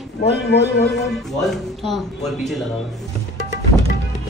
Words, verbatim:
ball ball ball ball हाँ ball पीछे लगा हुआ